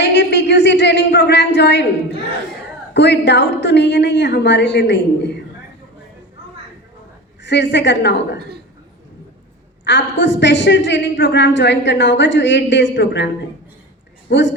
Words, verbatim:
PQC training programme join? कोई doubt तो नहीं है ना, ये हमारे लिए नहीं है, फिर से करना होगा। आपको स्पेशल ट्रेनिंग प्रोग्राम ज्वाइन करना होगा जो एट डेज प्रोग्राम है। वो